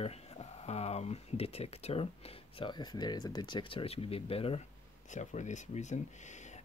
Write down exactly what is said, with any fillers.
um, detector. So if there is a detector, it will be better. So for this reason,